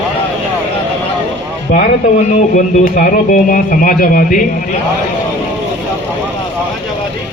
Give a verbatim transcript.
ಭಾರತವನ್ನು ಒಂದು ಸಾರ್ವಭೌಮ ಸಮಾಜವಾದಿ